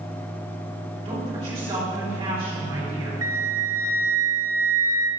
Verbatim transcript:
Don't put yourself in a passion, my dear.